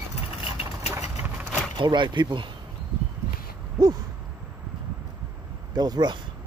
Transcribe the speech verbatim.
All right, people. Woo. That was rough.